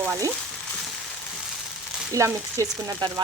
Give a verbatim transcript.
ఇలా మిక్స్ చేసుకున్న తర్వాత